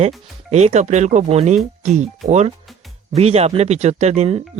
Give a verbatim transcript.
एक अप्रैल को बोनी की और बीज आपने पिचहत्तर दिन